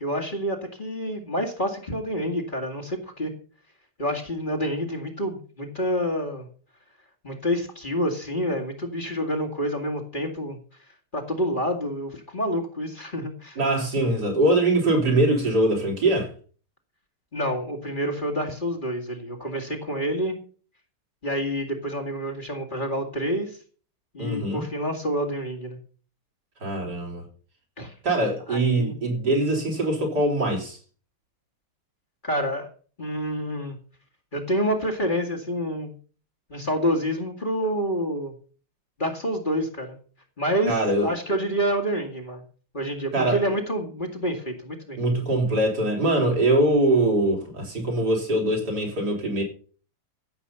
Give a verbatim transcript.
Eu acho ele até que mais fácil que o Elden Ring, cara. Não sei por quê. Eu acho que no Elden Ring tem muito, muita, muita skill, assim, é muito bicho jogando coisa ao mesmo tempo pra todo lado. Eu fico maluco com isso. Ah, sim, exato. O Elden Ring foi o primeiro que você jogou da franquia? Não, o primeiro foi o Dark Souls dois ali. Eu comecei com ele, e aí depois um amigo meu me chamou pra jogar o três e por Uhum. fim lançou o Elden Ring, né? Caramba. Cara, e, Aí, e deles assim, você gostou qual mais? cara, hum, eu tenho uma preferência, assim, um, um saudosismo pro Dark Souls dois, cara. Cara, Mas eu, acho que eu diria Elden Ring, mano, hoje em dia, porque ele é cara, muito, muito bem feito, muito bem muito feito. completo, né? Mano, eu, assim como você, o dois também foi meu primeiro.